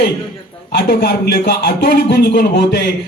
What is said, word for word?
అటో కార్మికుల యొక్క అటోలు గుంజుకొని పోతే